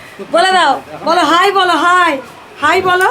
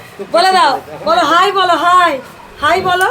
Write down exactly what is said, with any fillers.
বলে দাও, বলো হাই, বলো হাই, হাই বলো।